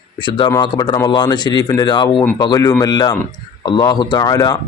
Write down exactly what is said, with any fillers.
വിശുദ്ധമാക്കപ്പെട്ട റമളാൻ ശരീഫിൻ്റെ രാവും പകലുമെല്ലാം അല്ലാഹു തആല